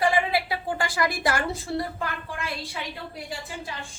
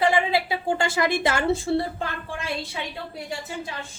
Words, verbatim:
কালারের একটা কোটা শাড়ি, দারুণ সুন্দর পার করা এই শাড়িটাও পেয়ে যাচ্ছেন চারশো